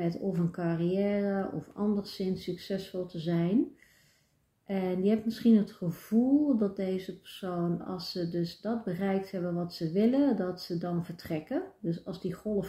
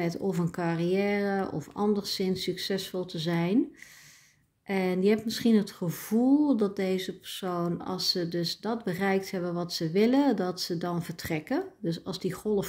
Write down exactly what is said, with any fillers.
of een carrière of anderszins succesvol te zijn. En je hebt misschien het gevoel dat deze persoon, als ze dus dat bereikt hebben wat ze willen, dat ze dan vertrekken. Dus als die golf